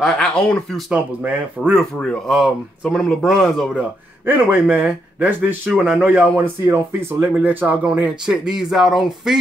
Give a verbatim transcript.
I, I own a few Stumpers, man. For real, for real. Um, some of them LeBrons over there. Anyway, man, that's this shoe, and I know y'all want to see it on feet, so let me let y'all go ahead and check these out on feet.